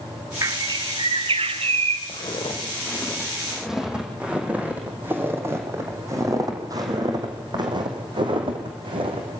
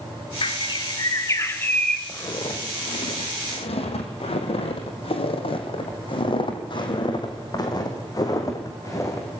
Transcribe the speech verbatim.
(no speech)